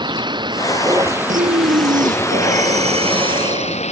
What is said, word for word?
(no speech)